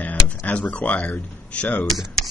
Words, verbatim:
have, as required, showed